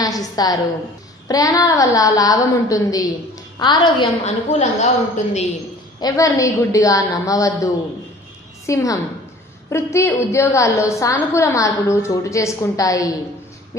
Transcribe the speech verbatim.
ఆశిస్తారు. ప్రయాణాల వల్ల లాభం ఉంటుంది. ఆరోగ్యం అనుకూలంగా ఉంటుంది. ఎవరిని గుడ్డిగా నమ్మవద్దు. సింహం, వృత్తి ఉద్యోగాల్లో సానుకూల మార్పులు చోటు చేసుకుంటాయి.